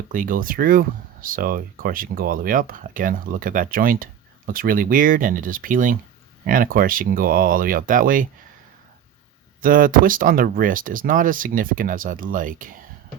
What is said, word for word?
quickly go through. So of course you can go all the way up. Again, look at that joint. Looks really weird and it is peeling. And of course you can go all the way out that way. The twist on the wrist is not as significant as I'd like.